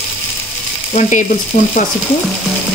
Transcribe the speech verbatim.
one table spoon పసుపు,